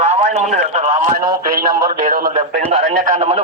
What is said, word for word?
రామాయణం ఉంది కదా sir, Ramayanam page number ఏడు వందల డెబ్బై ఎనిమిది అరణ్యకాండం అని